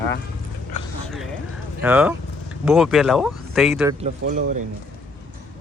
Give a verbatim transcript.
હા હા બહુ પેલા હો તે તો એટલે ફોલોવર નહીં